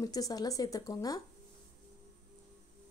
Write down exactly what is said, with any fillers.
Mixie சாரில் சேர்த்துக்கோங்க.